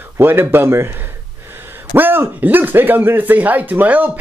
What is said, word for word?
What a bummer. Well, it looks like I'm gonna say hi to my old